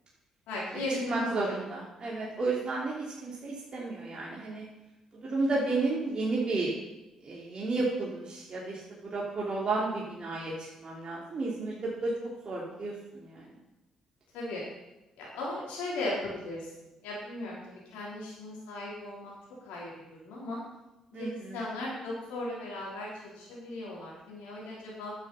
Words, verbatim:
Belki de yaşamak zorunda. Evet, o yüzden de hiç kimse istemiyor yani. Hani, bu durumda benim yeni bir, eee, yeni yapılmış ya da, işte, bu raporu olan bir binaya çıkmam lazım. İzmir'de bu da çok zor biliyorsun yani. Tabii. Ya, ama şey de yapabilirsin, ya, bilmiyorum tabii kendi işinin sahibi olmak çok ayrı bir durum ama Hı hı. diyetisyenler doktorla beraber çalışabiliyorlar. Hani, öyle acaba